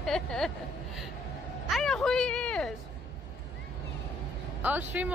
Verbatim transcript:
I know who he is. I'll stream